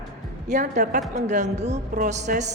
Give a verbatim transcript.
yang dapat mengganggu proses